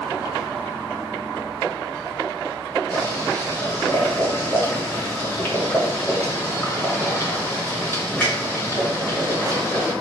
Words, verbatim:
(no speech)